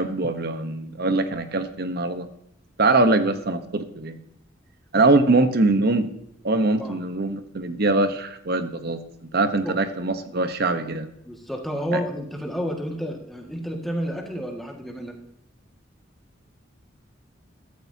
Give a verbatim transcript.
قبل ما اقول لك انا اكلت ايه النهارده. تعالى اقول لك بس انا فطرت ايه. انا اول ما قمت من النوم اول ما قمت من النوم رحت مديها بقى شويه بطاطس. انت عارف انت الاكل المصري اللي هو الشعبي كده. بالظبط. طب هو انت في الاول، طب انت يعني انت اللي بتعمل الاكل ولا حد بيعمل لك؟